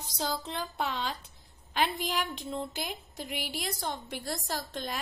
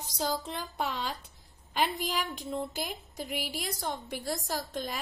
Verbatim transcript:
circular path, and we have denoted the radius of bigger circle as